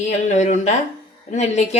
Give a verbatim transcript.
ഈ ഉള്ളവരുണ്ട, ഒരു നെല്ലിക്ക